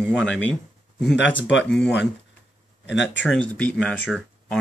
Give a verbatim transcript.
one, I mean. That's button one. And that turns the Beatmasher